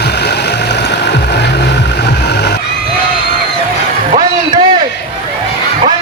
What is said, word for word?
(no speech)